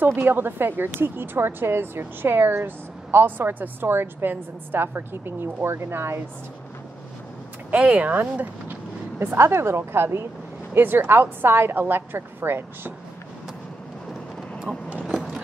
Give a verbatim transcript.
will be able to fit your tiki torches, your chairs, all sorts of storage bins and stuff for keeping you organized. And this other little cubby is your outside electric fridge. Oh,